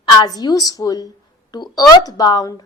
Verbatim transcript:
as useful to earthbound